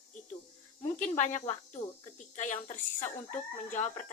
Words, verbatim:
itu. Mungkin banyak waktu ketika yang tersisa untuk menjawab pertanyaan